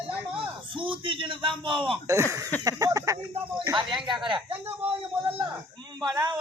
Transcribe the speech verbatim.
சூத்திக்கின்னு தான் போவோம். அது ஏன் கேக்குற? எங்க போவீங்க முதல்ல?